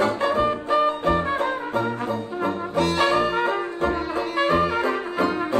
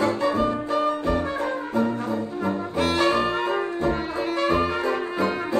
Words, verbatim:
(no speech)